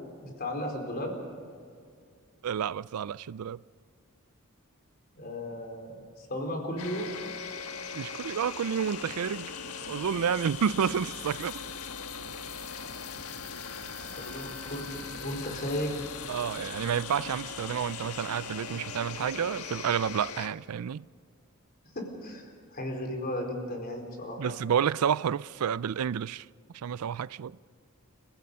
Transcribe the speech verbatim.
بتتعلق في الدولاب. لا ما بتتعلقش الدولاب. آه، تستخدمها كل يوم. مش كل اه كل يوم وانت خارج اظن يعني لازم تستخدم. وانت خارج اه يعني ما ينفعش يا عم تستخدمها وانت مثلا قاعد في البيت مش هتعمل حاجه، في الاغلب لا يعني فاهمني. حاجة غريبة جدا يعني بصراحة. بس بقول لك سبع حروف بالانجلش عشان ما اسوحكش برضه.